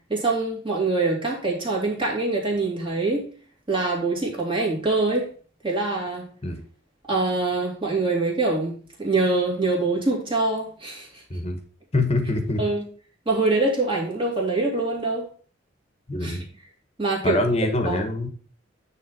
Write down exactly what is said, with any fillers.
Thế xong mọi người ở các cái tròi bên cạnh ấy, người ta nhìn thấy là bố chị có máy ảnh cơ ấy. Thế là ừ. uh, mọi người mới kiểu nhờ nhờ bố chụp cho. ừ. Mà hồi đấy là chụp ảnh cũng đâu còn lấy được luôn đâu. ừ. Mà kiểu hồi đó nghe có vẻ